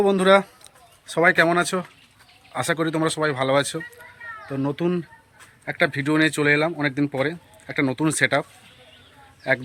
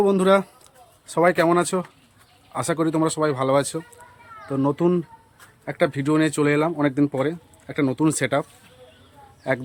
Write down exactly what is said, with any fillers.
বন্ধুরা সবাই কেমন আছো? আশা করি তোমরা সবাই ভালো আছো। তো নতুন একটা ভিডিও নিয়ে চলে এলাম অনেক দিন পরে, একটা নতুন সেটআপ।